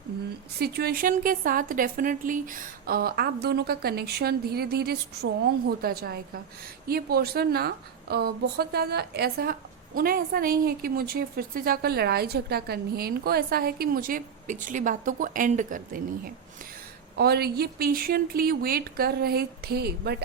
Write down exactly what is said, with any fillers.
Situation के साथ definitely आप दोनों का कनेक्शन धीरे धीरे स्ट्रॉन्ग होता जाएगा। ये पर्सन ना बहुत ज़्यादा ऐसा, उन्हें ऐसा नहीं है कि मुझे फिर से जाकर लड़ाई झगड़ा करनी है, इनको ऐसा है कि मुझे पिछली बातों को एंड कर देनी है। और ये पेशेंटली वेट कर रहे थे, बट